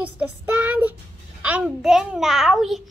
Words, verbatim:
use the stand, and then now you